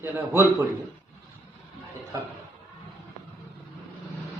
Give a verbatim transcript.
যেন ভুল পড়ি থাকলো।